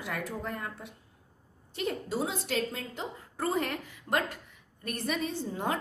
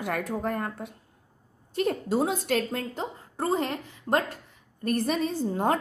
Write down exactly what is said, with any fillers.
Right होगा यहाँ पर, ठीक है। दोनों स्टेटमेंट तो ट्रू है, बट रीजन इज नॉट